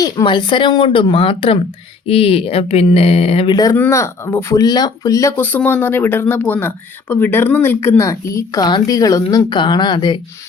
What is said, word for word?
ഈ മത്സരം കൊണ്ട് മാത്രം ഈ പിന്നെ വിടർന്ന പുല്ല പുല്ല കുസുമം എന്ന് പറഞ്ഞാൽ വിടർന്ന് പോകുന്ന, അപ്പോൾ വിടർന്നു നിൽക്കുന്ന ഈ കാന്തികളൊന്നും കാണാതെ